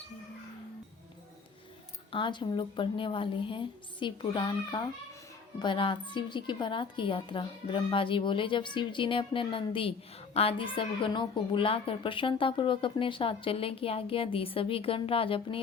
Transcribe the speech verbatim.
आज हम लोग पढ़ने वाले हैं शिव पुराण का बारात। शिव जी की बारात की यात्रा। ब्रह्मा जी बोले, जब शिव जी ने अपने नंदी आदि सब गणों को बुलाकर प्रसन्नतापूर्वक अपने साथ चलने की आज्ञा दी, सभी गणराज अपनी